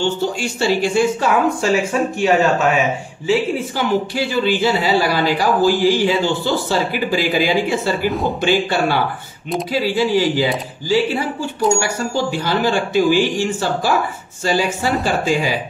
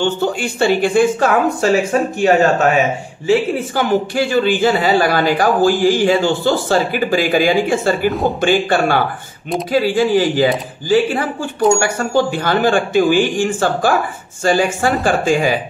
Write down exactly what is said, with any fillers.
दोस्तों इस तरीके से इसका हम सिलेक्शन किया जाता है। लेकिन इसका मुख्य जो रीजन है लगाने का वो यही है दोस्तों, सर्किट ब्रेकर, यानी कि सर्किट को ब्रेक करना, मुख्य रीजन यही है। लेकिन हम कुछ प्रोटेक्शन को ध्यान में रखते हुए इन सब का सिलेक्शन करते हैं।